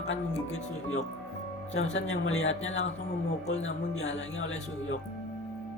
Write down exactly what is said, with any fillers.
akan menggigit Soo Hyuk. Sang San yang melihatnya langsung memukul namun dihalangi oleh Soo Hyuk.